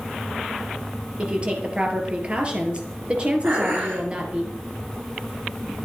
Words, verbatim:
If you take the proper precautions, the chances are you will not be